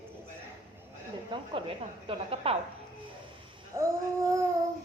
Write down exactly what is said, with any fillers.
เดี๋ยวต้องกดไว้ก่อนกดแล้วกระเป๋า